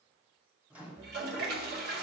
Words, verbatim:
(no speech)